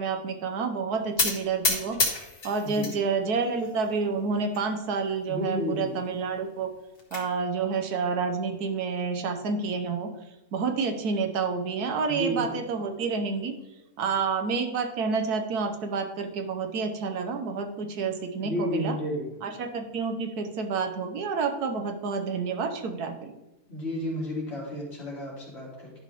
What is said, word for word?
में आपने कहा बहुत अच्छी लीडर थी वो और जय जी। जय जयललिता भी उन्होंने पाँच साल जो है पूरा हुँ। तमिलनाडु को अ, जो है श राजनीति में शासन किए हैं वो। बहुत ही अच्छी नेता वो भी हैं और ये बातें तो होती रहेंगी। अ, मैं एक बात कहना चाहती हूँ आपसे बात करके बहुत ही अच्छा लगा, बहुत कुछ सीखने जी, को जी, मिला। मुझे भी। आशा करती हूँ कि फिर से बात होगी और आपका बहुत-बहुत धन्यवाद। शुभ रात्रि। जी, जी, मुझे भी काफ़ी अच्छा लगा आपसे बात करके।